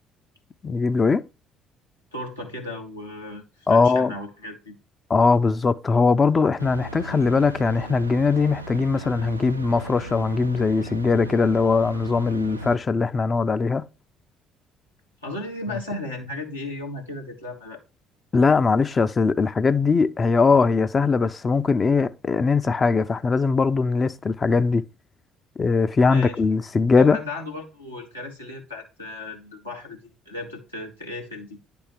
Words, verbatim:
يجيب له ايه؟ تورته كده وشويه اه. شمع والحاجات دي. اه بالظبط، هو برضو احنا هنحتاج، خلي بالك يعني احنا الجنينة دي محتاجين مثلا هنجيب مفرش او هنجيب زي سجادة كده اللي هو نظام الفرشة اللي احنا هنقعد عليها. اظن دي بقى سهله يعني، الحاجات دي ايه يومها كده تتلم بقى. لا معلش، اصل الحاجات دي هي اه هي سهلة، بس ممكن ايه ننسى حاجة، فاحنا لازم برضو نليست الحاجات دي. اه، في عندك ماشي. لو السجادة. حد عنده برضو الكراسي اللي هي بتاعت آه، البحر دي، اللي هي بتتقفل دي.